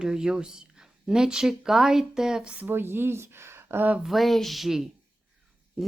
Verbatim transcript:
повторююсь, не чекайте в своїй е, вежі.